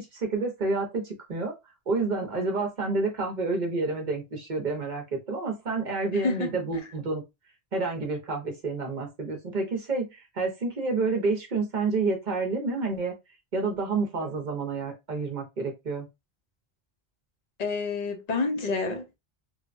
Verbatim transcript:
hiçbir şekilde seyahate çıkmıyor. O yüzden acaba sende de kahve öyle bir yere mi denk düşüyor diye merak ettim ama sen Airbnb'de bulunduğun herhangi bir kahve şeyinden bahsediyorsun. Peki şey, Helsinki'ye böyle beş gün sence yeterli mi? Hani ya da daha mı fazla zaman ayar- ayırmak gerekiyor? Ee, bence